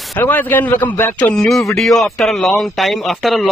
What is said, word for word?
Hello guys, again welcome back to a new video after a long time. After a long